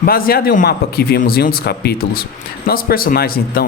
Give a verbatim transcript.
Baseado em um mapa que vimos em um dos capítulos, nossos personagens então